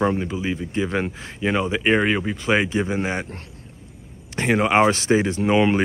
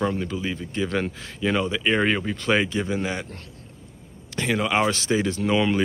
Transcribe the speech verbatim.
firmly believe it, given, you know, the area we play, given that, you know, our state is normally